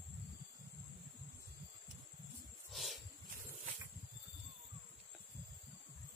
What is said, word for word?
(no speech)